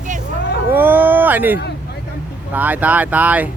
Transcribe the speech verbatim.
โอ้ยนี่ตายตายตาย